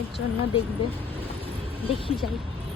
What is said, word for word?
জন্য দেখবে, দেখি যাই।